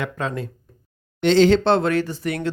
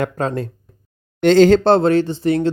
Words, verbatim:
ਹੈਪਰਾਂ ਨੇ। ਤੇ ਇਹ ਭੰਵਰੀਤ ਸਿੰਘ